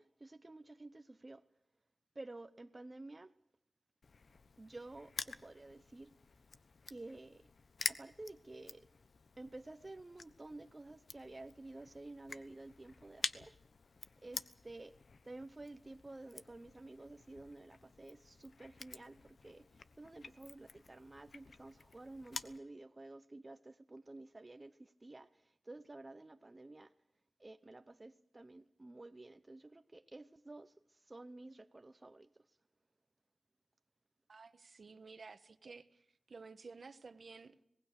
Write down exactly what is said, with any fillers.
Yo sé que mucha gente sufrió, pero en pandemia yo te podría decir que aparte de que empecé a hacer un montón de cosas que había querido hacer y no había habido el tiempo de hacer, este, también fue el tiempo donde con mis amigos así donde me la pasé súper genial, porque fue donde empezamos a platicar más y empezamos a jugar un montón de videojuegos que yo hasta ese punto ni sabía que existía. Entonces la verdad en la pandemia eh, me la pasé también muy bien. Entonces yo creo que esos dos son mis recuerdos favoritos. Ay, sí, mira, así que lo mencionas también.